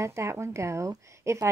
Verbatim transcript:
let that one go. If I